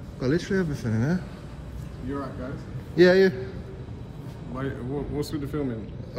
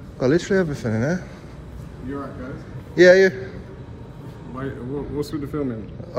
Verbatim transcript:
Got literally everything in there. You alright, guys? Yeah, you. Wait, what's with the filming?